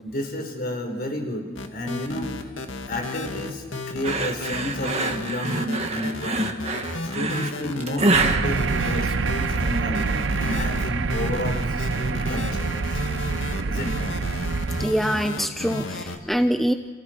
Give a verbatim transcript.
This is uh, very good, and you know, activities create a sense of belonging and pride. Students feel more connected to their school's environment, enhancing overall school culture, isn't it? Yeah, it's true. And